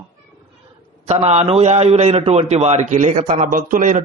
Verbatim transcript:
తన అనుయాయులైనటువంటి వారికి లేక తన భక్తులైన